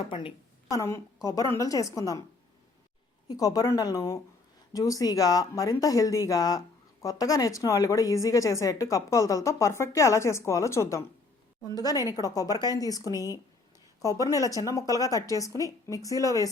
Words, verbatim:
చెప్పండి. మనం కొబ్బరి ఉండలు చేసుకుందాం. ఈ కొబ్బరి ఉండలను జ్యూసీగా, మరింత హెల్దీగా, కొత్తగా నేర్చుకునే వాళ్ళు కూడా ఈజీగా చేసేటట్టు కప్ కొలతలతో పర్ఫెక్ట్గా ఎలా చేసుకోవాలో చూద్దాం. ముందుగా నేను ఇక్కడ కొబ్బరికాయని తీసుకుని కొబ్బరిని ఇలా చిన్న ముక్కలుగా కట్ చేసుకుని మిక్సీలో వేసి